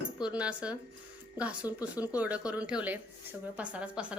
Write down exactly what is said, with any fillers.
पूर्ण असं घासून पुसून कोरडं करून ठेवले. सगळं पसाराच पसारा